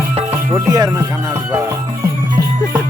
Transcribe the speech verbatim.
ஒட்டியாருன்னு கண்ணாடி பார்க்கலாம்.